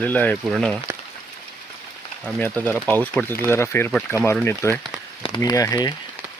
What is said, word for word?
झालेलं आहे पूर्ण. आम्ही आता जरा पाऊस पडतो तर जरा फेरफटका मारून येतोय. मी आहे